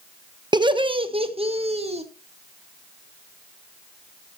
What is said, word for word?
(no speech)